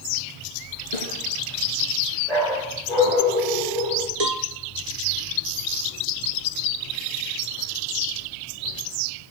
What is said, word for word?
(no speech)